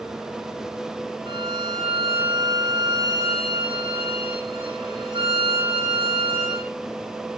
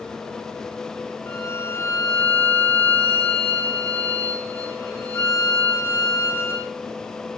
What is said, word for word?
(no speech)